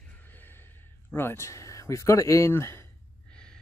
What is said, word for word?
Right, we've got it in.